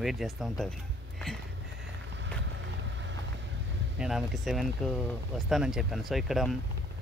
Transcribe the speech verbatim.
Wait చేస్తూ ఉంటుంది. నేను ఆమెకి సెవెన్కు వస్తానని చెప్పాను. సో ఇక్కడ